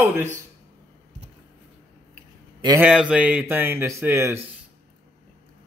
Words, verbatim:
Notice it has a thing that says